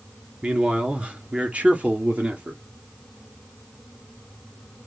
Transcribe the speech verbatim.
Meanwhile, we are cheerful with an effort.